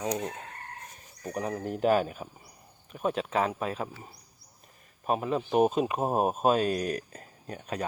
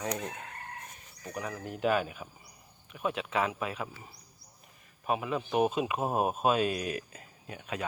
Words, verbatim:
ให้ปลูกอันนั้นอันนี้ได้นะครับค่อยๆจัดการไปครับพอมันเริ่มโตขึ้นก็ค่อยเนี่ยขยาย